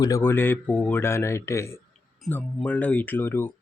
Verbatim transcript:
കുല കുലയായി പൂവിടാനായിട്ട് നമ്മളുടെ വീട്ടിലൊരു